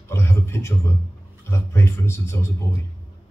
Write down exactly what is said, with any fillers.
But I have a picture of her, and I've prayed for her since I was a boy.